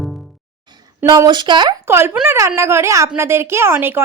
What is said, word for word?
নমস্কার, কল্পনা রান্নাঘরে আপনাদেরকে অনেক